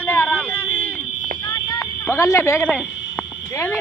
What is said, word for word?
पकड़ ले फेंक दे।